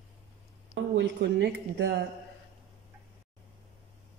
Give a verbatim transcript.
We'll connect the